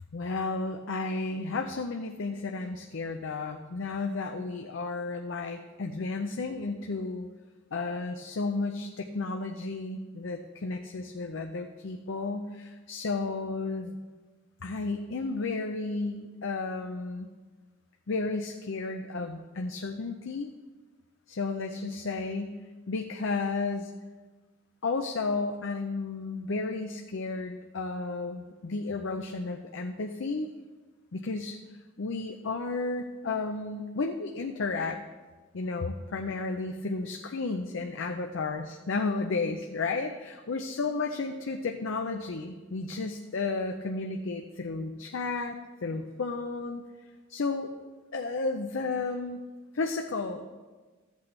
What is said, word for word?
Well, I have so many things that I'm scared of now that we are like advancing into uh, so much technology that connects us with other people. So I am very, um, very scared of uncertainty. So let's just say, because also I'm very scared of the erosion of empathy, because we are, um, when we interact, you know, primarily through screens and avatars nowadays, right? We're so much into technology. We just uh, communicate through chat, through phone. So uh, the physical